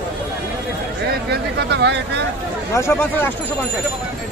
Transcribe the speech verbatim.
নয়শো পঞ্চাশ আটশোশো পঞ্চাশ।